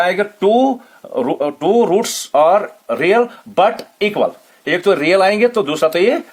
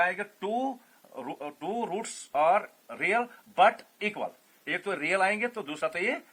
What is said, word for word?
आएगा to two roots are real but equal, एक तो रियल आएंगे तो दूसरा तो ये